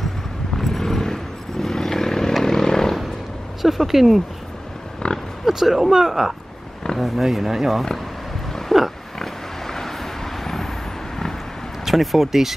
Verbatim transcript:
It's a fucking... What's a little motor? I don't know, you know, you are. No. twenty-four D C